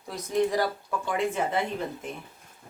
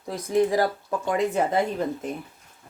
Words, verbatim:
तो इसलिए ज़रा पकौड़े ज़्यादा ही बनते हैं।